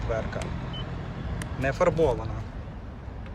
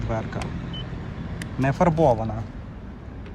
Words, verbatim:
дверка. Не фарбована.